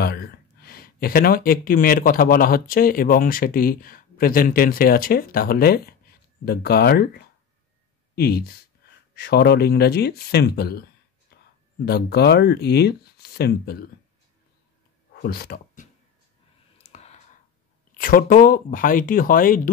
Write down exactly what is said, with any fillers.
এখানেও একটি মেয়ের কথা বলা হচ্ছে এবং সেটি প্রেজেন্ট টেন্সে আছে, তাহলে দ্য গার্ল ইজ, সরল ইংরাজি simple, the girl is simple, full stop. ছোট ভাইটি হয়